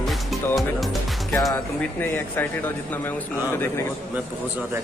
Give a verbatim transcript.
तो क्या तुम भी इतने एक्साइटेड हो जितना मैं उस मूवी को देखने के? मैं बहुत ज्यादा